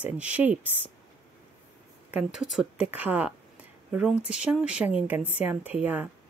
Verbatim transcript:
and shapes. Kan thu chut te kha rong chi sang sangin kan siam theya